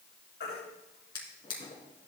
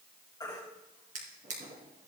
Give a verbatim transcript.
(no speech)